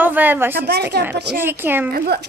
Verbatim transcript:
Właśnie z takim arbuzikiem.